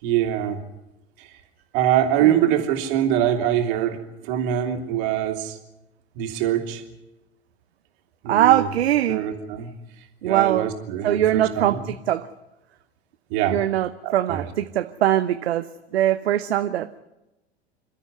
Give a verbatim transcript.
Yeah. Uh, I remember the first song that I, I heard from him was The Search Ah, with okay. Reggaeton. Yeah, it was Well, so the you're first not from song. TikTok. You're Yeah, not of from a course. TikTok fan because the first song that